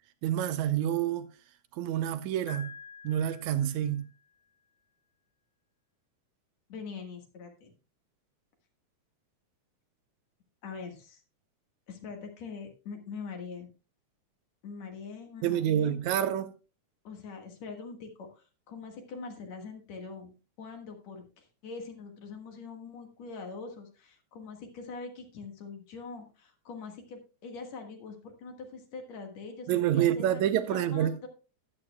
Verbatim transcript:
Es más, salió como una fiera, no la alcancé. Vení, vení, espérate. A ver, espérate que me, me mareé. Me mareé, me Se me llevó el mareé. carro. O sea, espérate un momentico. ¿Cómo así que Marcela se enteró? ¿Cuándo? ¿Por qué? Si nosotros hemos sido muy cuidadosos. ¿Cómo así que sabe que quién soy yo? ¿Cómo así que ella salió y vos por qué no te fuiste detrás de ellos? Se me fui ¿Quién te detrás de está ella, por ejemplo, llamando?